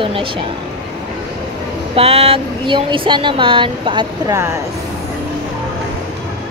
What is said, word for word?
Ito na siya. Pag yung isa naman, paatras.